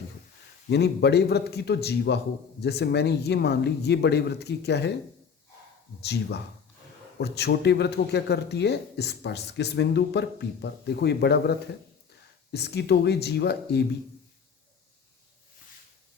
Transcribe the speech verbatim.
करती हो, यानी बड़े व्रत की तो जीवा हो। जैसे मैंने ये मान ली, ये बड़े व्रत की क्या है, जीवा, और छोटे व्रत को क्या करती है, स्पर्श। किस बिंदु पर, पी पर। देखो ये बड़ा व्रत है, इसकी तो हो गई जीवा ए बी,